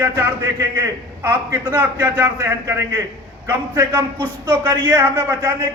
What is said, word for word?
अत्याचार देखेंगे, आप कितना अत्याचार सहन करेंगे? कम से कम कुछ तो करिए हमें बचाने